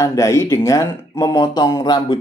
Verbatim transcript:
tandai dengan memotong rambut